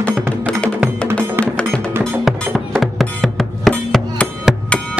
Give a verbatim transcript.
(no speech)